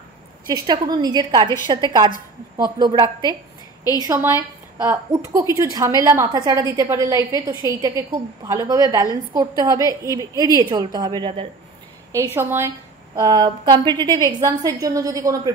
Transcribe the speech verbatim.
চেষ্টা করুন নিজের কাজের সাথে কাজ মতলব রাখতে। এই সময় উটকো কিছু ঝামেলা মাথাচাড়া দিতে পারে লাইফে, তো সেইটাকে খুব ভালোভাবে ব্যালেন্স করতে হবে, এড়িয়ে চলতে হবে রাদার। এই সময় কম্পিটিটিভ এক্সামসের জন্য যদি কোনো